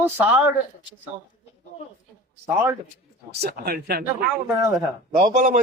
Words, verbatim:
salt salt లోపల